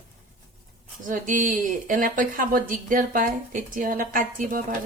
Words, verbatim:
যদি এনেকৈ খাব দিগদাৰ পায় তেতিয়াহ'লে কাটিব পাৰে।